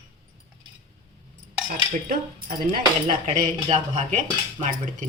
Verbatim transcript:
ಹಾಕ್ಬಿಟ್ಟು ಅದನ್ನು ಎಲ್ಲ ಕಡೆ ಇದಾಗೋ ಹಾಗೆ ಮಾಡಿಬಿಡ್ತೀನಿ.